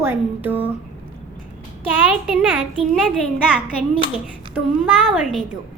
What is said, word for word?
ಒಂದು ಕ್ಯಾರೆಟನ್ನು ತಿನ್ನೋದ್ರಿಂದ ಕಣ್ಣಿಗೆ ತುಂಬ ಒಳ್ಳೆಯದು.